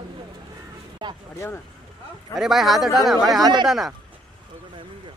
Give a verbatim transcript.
अरे भाई हाथ हटाना, भाई हाथ हटाना।